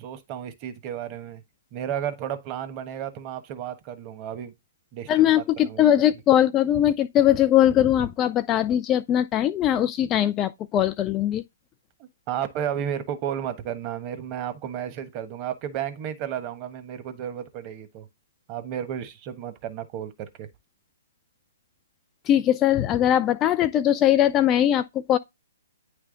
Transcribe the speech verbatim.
सोचता हूँ इस चीज के बारे में। मेरा अगर थोड़ा प्लान बनेगा तो मैं आपसे बात कर लूंगा, अभी सर डिस्टर्ब मैं मत आपको कितने करूंगा बजे आपको। कॉल करूँ, मैं कितने बजे कॉल करूँ आपको, आप बता दीजिए अपना टाइम, मैं उसी टाइम पे आपको कॉल कर लूंगी। आप अभी मेरे को कॉल मत करना, मेरे मैं आपको मैसेज कर दूंगा, आपके बैंक में ही चला जाऊंगा मैं, मेरे को जरूरत पड़ेगी तो। आप मेरे को डिस्टर्ब मत करना कॉल करके। ठीक है सर, अगर आप बता देते तो सही रहता, मैं ही आपको कॉल